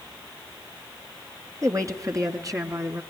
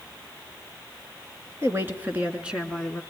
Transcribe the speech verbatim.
They waited for the other chair by the river.